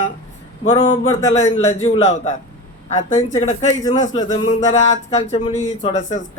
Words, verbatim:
बरोबर त्याला जीव लावतात. आता त्यांच्याकडे काहीच नसलं तर मग जरा आजकालच्या मुली थोडंसं